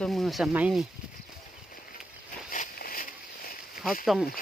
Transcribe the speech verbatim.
ตัวมือสมัยนี้เขาต้อง